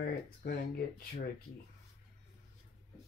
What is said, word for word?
It's gonna get tricky.